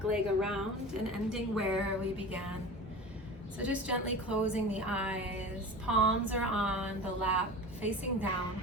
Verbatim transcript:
leg around and ending where we began. So just gently closing the eyes, palms are on the lap, facing down,